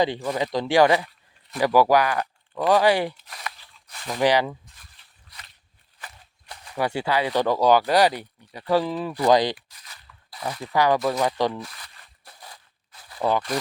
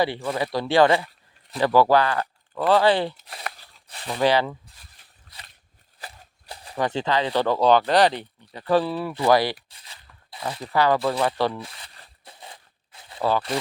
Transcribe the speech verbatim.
ดิว่าแบบต้นเดียวได้เดี๋ยวบอกว่าโอ้ยโมแมนว่าสิท้ายจะต้นออกออกเด้อดิก็ครึ่งถ้วยสิพามาเบิ่งว่าต้นออกหรือ